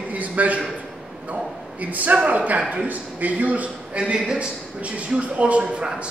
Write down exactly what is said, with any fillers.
is measured. No? In several countries, they use an index which is used also in France.